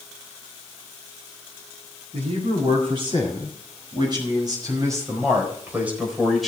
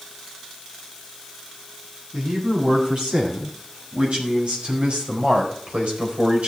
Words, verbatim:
The Hebrew word for sin, which means to miss the mark placed before each